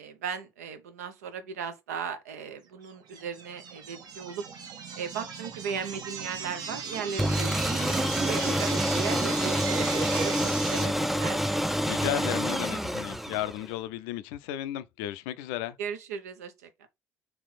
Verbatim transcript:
Eee, ben, eee, bundan sonra biraz daha, eee, bunun üzerine, eee, dedike olup, eee, baktım ki beğenmediğim yerler var. Yerlerine Rica ederim, ne demek. Yardımcı olabildiğim için sevindim. Görüşmek üzere. Görüşürüz, hoşça kal.